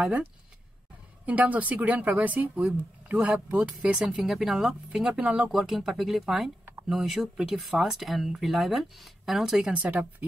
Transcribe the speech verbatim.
Well, in terms of security and privacy, we do have both face and fingerprint unlock. Fingerprint unlock working perfectly fine, no issue, pretty fast and reliable. And also you can set up